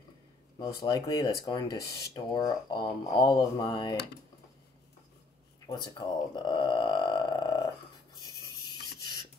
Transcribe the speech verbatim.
most likely, that's going to store um, all of my, what's it called, uh,